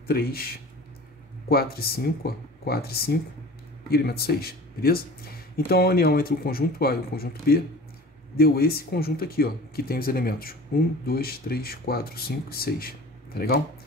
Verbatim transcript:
três, quatro e cinco, ó, quatro e cinco, e elemento seis, beleza? Então, a união entre o conjunto A e o conjunto B deu esse conjunto aqui, ó, que tem os elementos um, dois, três, quatro, cinco e seis, tá legal?